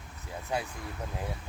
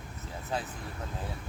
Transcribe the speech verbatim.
เสียไส้ซีคนไหนกัน